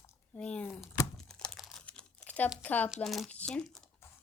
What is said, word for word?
Veya kitap kaplamak için.